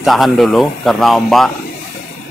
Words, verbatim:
Tahan dulu karena ombak